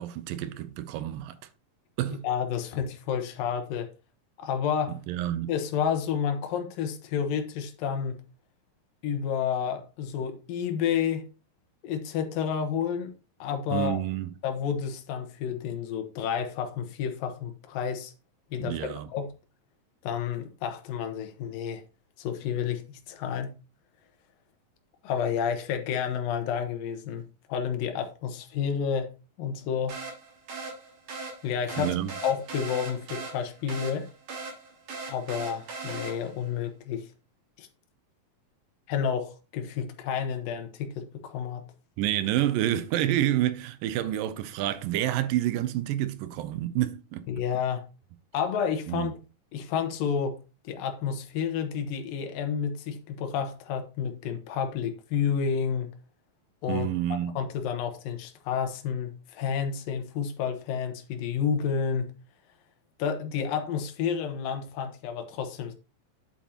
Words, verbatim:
auch ein Ticket bekommen hat. Ja, das finde ich voll schade. Aber Ja, es war so, man konnte es theoretisch dann über so eBay et cetera holen, aber mm, da wurde es dann für den so dreifachen, vierfachen Preis wieder ja, verkauft. Dann dachte man sich, nee, so viel will ich nicht zahlen. Aber ja, ich wäre gerne mal da gewesen. Vor allem die Atmosphäre und so. Ja, ich hatte ja. mich auch beworben für ein paar Spiele, aber nee, unmöglich. Ich kenne auch gefühlt keinen, der ein Ticket bekommen hat. Nee, ne? Ich habe mich auch gefragt, wer hat diese ganzen Tickets bekommen? Ja, aber ich fand, ich fand so die Atmosphäre, die die E M mit sich gebracht hat, mit dem Public Viewing und man Mm, konnte dann auf den Straßen Fans sehen, Fußballfans, wie die jubeln. Da, die Atmosphäre im Land fand ich aber trotzdem